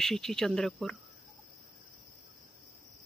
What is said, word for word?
शिची Chandrapur.